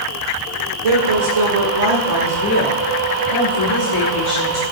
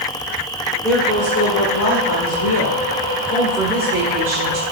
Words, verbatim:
Therefore, Silver Black was real. Home for his vacations.